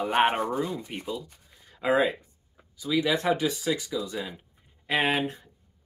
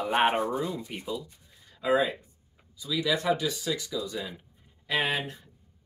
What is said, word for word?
a lot of room, people. All right, so we that's how disc six goes in. And